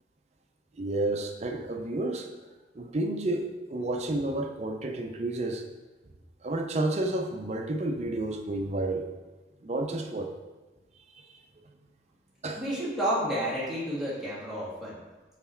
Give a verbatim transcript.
Yes, and uh, viewers binge watching our content increases our chances of multiple videos going viral, not just one. We should talk directly to the camera often.